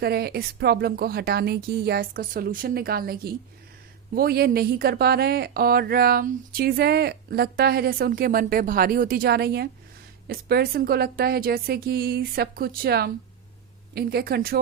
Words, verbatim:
तरह इस प्रॉब्लम को हटाने की या इसका सोल्यूशन निकालने की, वो ये नहीं कर पा रहे और चीज़ें लगता है जैसे उनके मन पे भारी होती जा रही हैं। इस पर्सन को लगता है जैसे कि सब कुछ इनके कंट्रोल